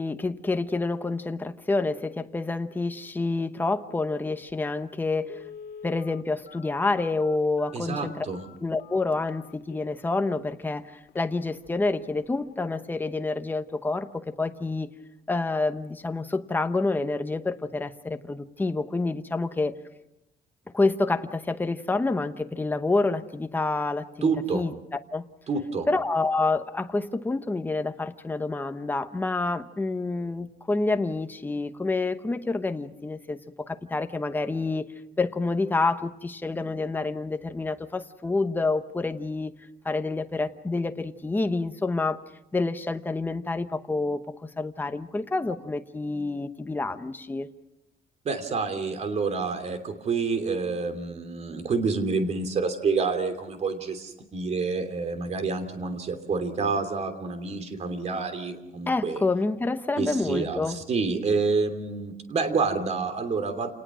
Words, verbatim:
che che richiedono concentrazione. Se ti appesantisci troppo non riesci neanche, per esempio, a studiare o a concentrarti Esatto. sul lavoro, anzi ti viene sonno perché la digestione richiede tutta una serie di energie al tuo corpo che poi ti, ehm, diciamo sottraggono le energie per poter essere produttivo. Quindi diciamo che questo capita sia per il sonno, ma anche per il lavoro, l'attività l'attività Tutto, fisica, no. Però tutto. a questo punto mi viene da farti una domanda: ma, mhmm, con gli amici come come ti organizzi? Nel senso, può capitare che magari per comodità tutti scelgano di andare in un determinato fast food oppure di fare degli apera degli aperitivi, insomma delle scelte alimentari poco poco salutari. In quel caso come ti ti bilanci? Beh, sai, allora, ecco qui ehm, qui bisognerebbe iniziare a spiegare come puoi gestire, ehm, magari anche quando si è fuori casa, con amici, familiari o comunque Ecco, mi chi interesserebbe sia. molto. Sì, ehm, beh guarda, allora va